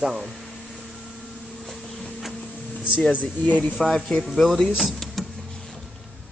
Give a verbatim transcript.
down. See, it has the E eighty-five capabilities.